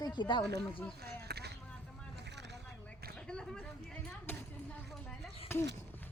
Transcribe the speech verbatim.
की धावलं म्हणजे